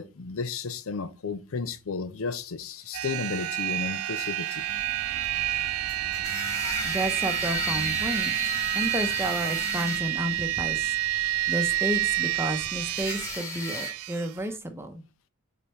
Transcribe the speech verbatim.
This system uphold principle of justice, sustainability, and inclusivity. That's a profound point. Interstellar expansion amplifies the stakes because mistakes could be irreversible.